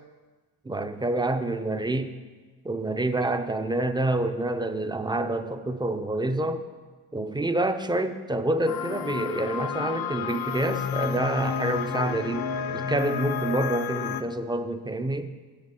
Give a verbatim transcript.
وبعد كده بعد من المريء، والمريء بقى يعدي على المعدة، والمعدة للأمعاء بقى الدقيقة والغليظة. وفي بقى شوية غدد كده بي... يعني مثلا عندك البنكرياس، ده حاجة مساعدة ليه. الكبد ممكن برضه يعتمد الجهاز الهضمي، فاهمني؟